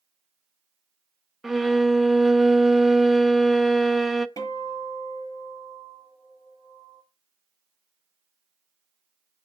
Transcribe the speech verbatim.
(no speech)